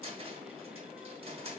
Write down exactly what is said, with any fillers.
(no speech)